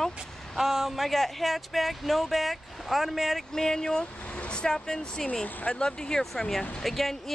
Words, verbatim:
Um, I got hatchback, no back, automatic, manual. Stop in and see me. I'd love to hear from you. Again,